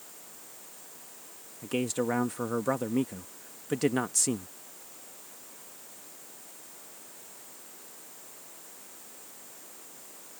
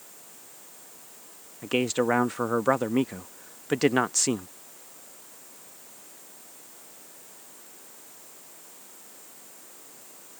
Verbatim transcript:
I gazed around for her brother Miko, but did not see him.